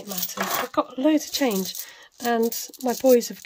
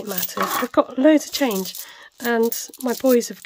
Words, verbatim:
It matters. I've got loads of change and my boys have